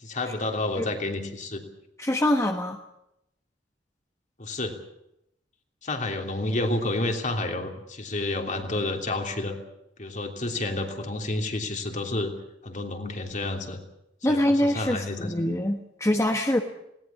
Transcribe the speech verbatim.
你猜不到的话，我再给你提示。是上海吗？不是，上海有农业户口，因为上海有其实也有蛮多的郊区的，比如说之前的浦东新区，其实都是很多农田这样子，所以它那它应该是属是上海那阵。于直辖市。